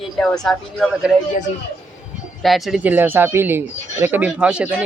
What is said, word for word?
એટલે હવે ચા પી લેવા આપણે ઘરે આવી ગયા છીએ ટાયર ચડી એટલે ચા પી લેવી રકબી ફાવશે તો નહીં